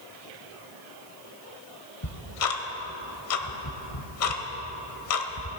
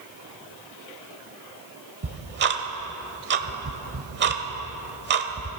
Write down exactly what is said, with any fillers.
(no speech)